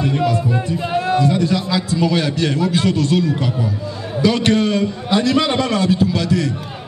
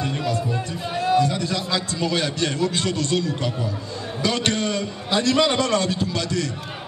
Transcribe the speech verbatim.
tenir ma sportif. Déjà, déjà, acte, moi, il y a bien. Au bichot de Zoluka, quoi. Donc, euh, animal là-bas, on a habitué.